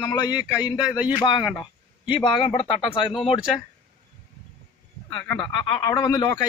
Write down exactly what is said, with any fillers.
നമ്മളെ ഈ കൈയിൻ്റെ ഈ ഭാഗം കണ്ടോ, ഈ ഭാഗം ഇവിടെ തട്ടാൻ സാധിക്കുന്നു. ഒന്ന് ഓടിച്ചേ, കണ്ടോ അവിടെ വന്ന് ലോക്കായി.